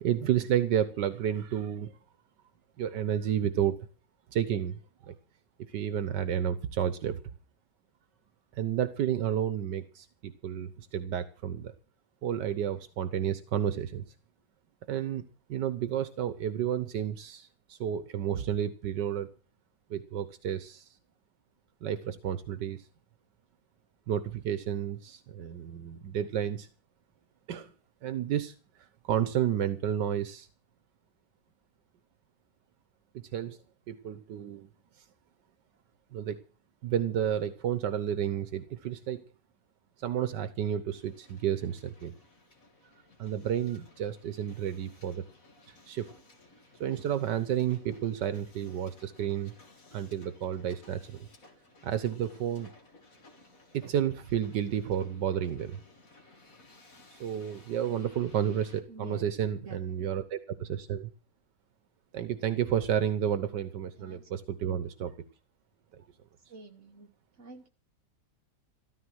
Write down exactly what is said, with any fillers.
It feels like they are plugged into your energy without checking, like if you even had enough charge left. And that feeling alone makes people step back from the whole idea of spontaneous conversations. And you know, because now everyone seems so emotionally preloaded with work stress, life responsibilities, notifications, and deadlines, and this constant mental noise, which helps people to, you know, like when the like phone suddenly rings, it, it feels like someone is asking you to switch gears instantly, and the brain just isn't ready for the shift. So instead of answering, people silently watch the screen until the call dies naturally, as if the phone itself feel guilty for bothering them. So we have a wonderful conversation, conversation Yeah. and we are at the end of the session. Thank you. Thank you for sharing the wonderful information and your Yes. perspective on this topic. Thank you so much. Same. Thank